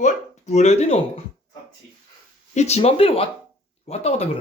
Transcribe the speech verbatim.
뭘? 뭐래야 되노? 탑티. 이 지 맘대로 왔, 왔다 갔다 그러네.